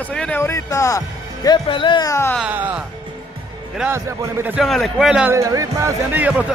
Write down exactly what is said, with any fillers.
Se viene ahorita. ¡Qué pelea! Gracias por la invitación a la escuela de David Manzanilla.